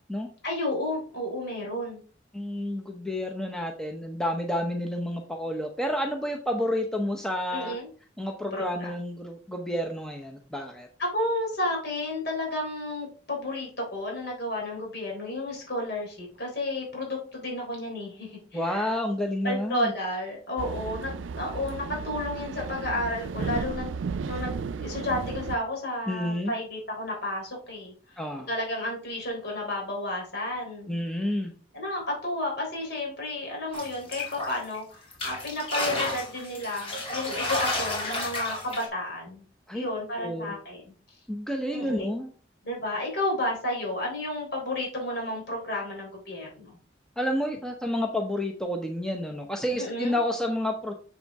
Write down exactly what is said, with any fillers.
'No? Ay oo, oo meron. Yung gobyerno natin ang dami-dami nilang mga pakulo. Pero ano ba yung paborito mo sa Mm. mga programa Program. ng gru gobyerno ngayon at bakit? Ako sa'kin talagang paborito ko na nagawa ng gobyerno yung scholarship kasi produkto din ako niyan, eh. Wow, ang galing Pag naman. Dollar, oo nag oo nakatulong 'yan sa pag-aaral ko lalo na't nung nag-estudyante kasi ako sa Mm. private ako napasok, eh. Oh. Talagang ang tuition ko nababawasan. Mm. Nakakatuwa kasi siyempre alam mo 'yun kahit papaano, ah, pinaprioridad din nila yung edukasyon ng mga kabataan. Ay 'Yun para oo. sa'kin. Galing Mm. ano? 'Di ba? Ikaw ba sa'yo, ano yung paborito mo namang programa ng gobyerno? Alam mo isa sa mga paborito ko din 'yan ano, kasi isa din Mm. ako sa mga pro